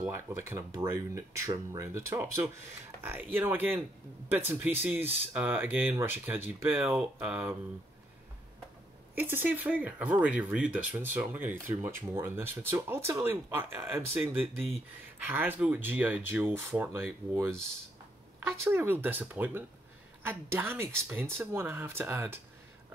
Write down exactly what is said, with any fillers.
black with a kind of brown trim around the top. So, uh, you know, again, bits and pieces. Uh, again, Rashikaji Bell. Um, it's the same figure. I've already reviewed this one, so I'm not going to go through much more on this one. So ultimately, I, I'm saying that the Hasbro G I Joe Fortnite was actually a real disappointment. A damn expensive one, I have to add.